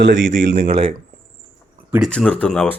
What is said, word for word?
എന്നുള്ള രീതിയിൽ നിങ്ങളെ പിടിച്ചു നിർത്തുന്ന അവസ്ഥ